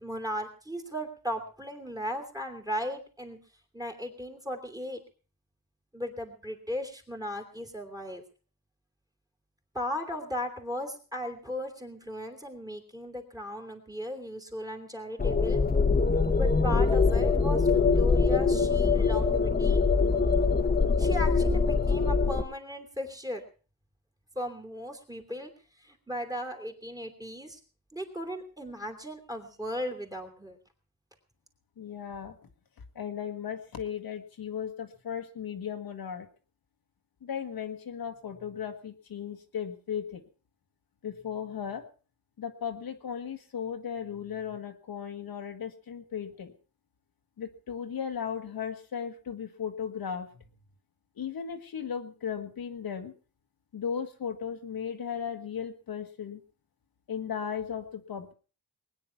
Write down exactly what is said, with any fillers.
monarchies were toppling left and right in ni- eighteen forty-eight, but the British monarchy survived. Part of that was Albert's influence in making the crown appear useful and charitable, but part of it was Victoria's sheer longevity. She actually became a permanent fixture. For most people, by the eighteen eighties, they couldn't imagine a world without her. Yeah, and I must say that she was the first media monarch. The invention of photography changed everything. Before her, the public only saw their ruler on a coin or a distant painting. Victoria allowed herself to be photographed. Even if she looked grumpy in them, those photos made her a real person in the eyes of the public.